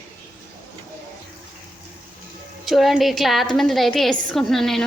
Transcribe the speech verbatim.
చూడండి క్లాత్ మీద అయితే వేసేసుకుంటున్నాను నేను.